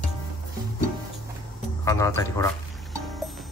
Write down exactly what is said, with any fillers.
あの辺りほら。